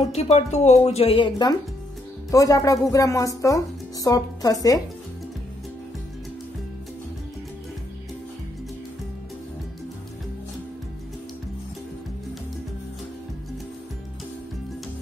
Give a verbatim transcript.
મુઠ્ઠી પડતું હોવું જોઈએ એકદમ, તો જ આપણા ઘૂઘરા મસ્ત સોફ્ટ થશે.